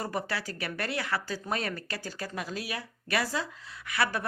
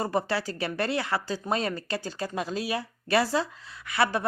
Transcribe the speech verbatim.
الشوربه بتاعت الجمبري حطيت ميه من الكاتل كانت مغليه جاهزه. حابه